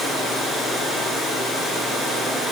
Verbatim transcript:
(no speech)